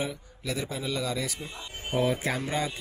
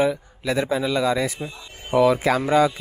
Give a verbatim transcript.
leather panel लगा रहे हैं इसमें और कैमरा